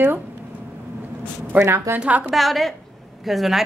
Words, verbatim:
We're not going to talk about it because when I